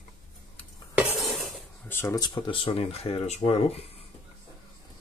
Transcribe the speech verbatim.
So let's put this one in here as well.